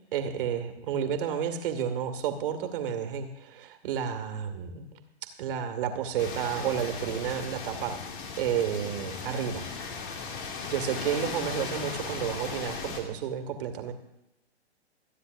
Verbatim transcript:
Eh, eh, un límite para mí es que yo no soporto que me dejen la, mm, la, la poceta o la letrina, la tapa eh, arriba. Yo sé que los hombres lo hacen mucho cuando van a orinar porque ellos suben completamente.